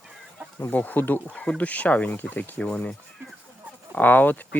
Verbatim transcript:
Бо худу, худущавенькі такі вони. А от